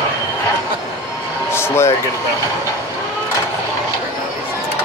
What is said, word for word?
Slick.